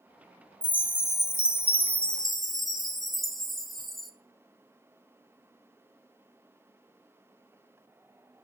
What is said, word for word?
(no speech)